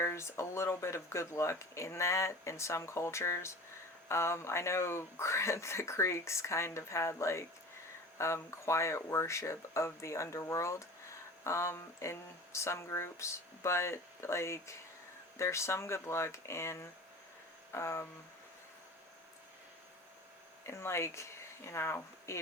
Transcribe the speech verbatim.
There's a little bit of good luck in that in some cultures. Um, I know the Greeks kind of had like um, quiet worship of the underworld um, in some groups, but like there's some good luck in um, in like, you know,